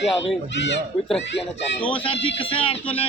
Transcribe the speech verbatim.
ਆਵੇ ਕੋਈ ਤਰੱਕੀਆਂ ਦਾ ਚੱਲ। ਦੋ ਸਰ ਜੀ ਕਸਿਆੜ ਤੋਂ ਲੈ